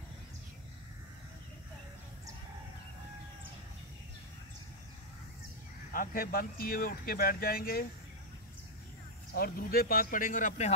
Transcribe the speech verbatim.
आंखें बंद किए हुए उठ के बैठ जाएंगे और दुरूद पाक पढ़ेंगे और अपने